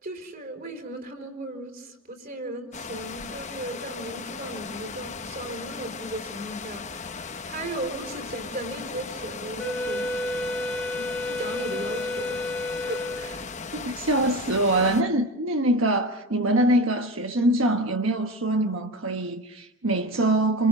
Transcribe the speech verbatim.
就是为什么他们会如此不近人情？就是在没有知道你们的校园那么低的情况下，还有如此简简练写写的讲你的要求，笑死我了。那那那个你们的那个学生证有没有说你们可以每周工